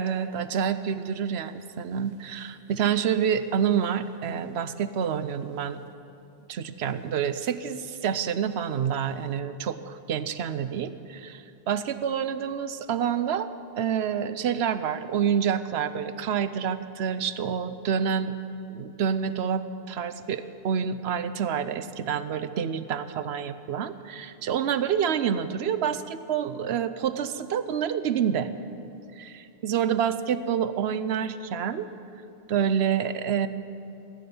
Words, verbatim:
Evet, acayip güldürür yani seni. Bir tane şöyle bir anım var. Ee, basketbol oynuyordum ben çocukken. Böyle sekiz yaşlarında falanım daha. Yani çok gençken de değil. Basketbol oynadığımız alanda e, şeyler var. Oyuncaklar böyle kaydıraktır. İşte o dönen dönme dolap tarzı bir oyun aleti vardı eskiden böyle demirden falan yapılan. İşte onlar böyle yan yana duruyor. Basketbol e, potası da bunların dibinde. Biz orada basketbolu oynarken böyle e,